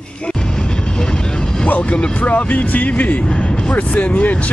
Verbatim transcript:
Welcome to Pravi T V. We're sitting here in